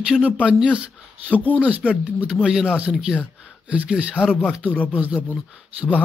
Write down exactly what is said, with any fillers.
पन्निस सुकूनस पे मुतमईन आसन क्या हर वक्त रब्बस दपुन सुबह